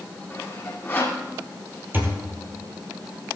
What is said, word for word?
(no speech)